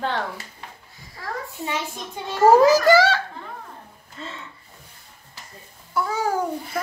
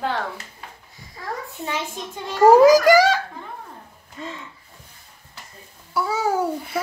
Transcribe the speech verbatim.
Bow. Can I see tomato? Oh my God! Oh.